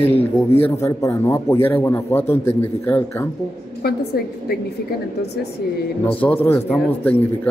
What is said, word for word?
el gobierno federal para no apoyar a Guanajuato en tecnificar el campo. ¿Cuántos se tecnifican entonces? Si nosotros estamos tecnificando.